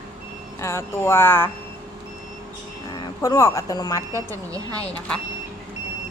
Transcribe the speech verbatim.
ตัวพ่นหมอกอัตโนมัติก็จะมีให้นะคะ